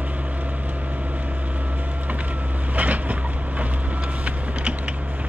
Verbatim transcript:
(no speech)